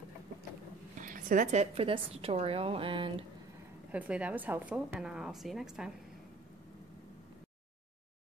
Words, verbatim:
So that's it for this tutorial, and hopefully that was helpful, and I'll see you next time.